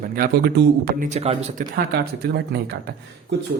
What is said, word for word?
बन गया। आप कहोगे टू ऊपर नीचे काट भी सकते थे, हाँ काट सकते थे बट नहीं काटा। कुछ